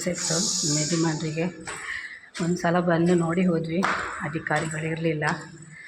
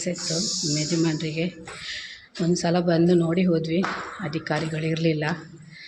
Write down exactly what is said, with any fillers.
ಇತ್ತು ಯಜಮಾನ್ರಿಗೆ ಒಂದು ಸಲ ಬಂದು ನೋಡಿ ಹೋದ್ವಿ, ಅಧಿಕಾರಿಗಳಿರಲಿಲ್ಲ.